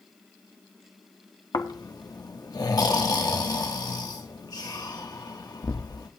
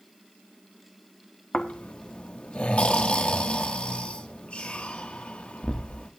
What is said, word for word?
(no speech)